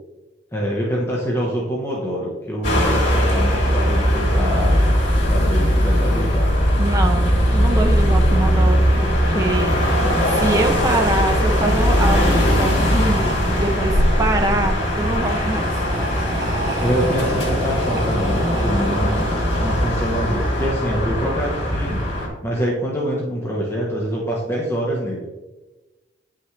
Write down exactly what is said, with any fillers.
É, eu ia perguntar se você já usou Pomodoro, porque eu Não, eu não gosto de usar Pomodoro, porque se eu parar, se eu fazer algo e depois parar, eu não volto mais. Eu tenho essa sensação também, não funciona muito. Porque assim, eu procrastino, mas aí quando eu entro num projeto, às vezes eu passo dez horas nele.